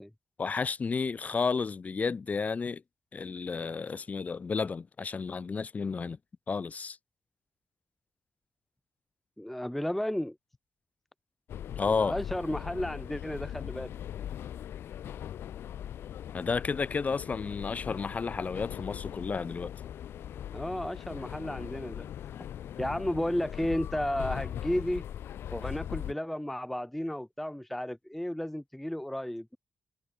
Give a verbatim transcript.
وحشني. وحشني خالص بجد يعني. ال- اسمه إيه ده بلبن، عشان ما عندناش منه هنا خالص. آه، بلبن. اه. اشهر محل عندنا ده، خلي بالك. ده كده كده اصلا من اشهر محل حلويات في مصر كلها دلوقتي. اه، اشهر محل عندنا ده. يا عم بقول لك ايه، انت هتجيلي وهناكل بلبن مع بعضينا وبتاع ومش عارف ايه، ولازم تجيلي قريب.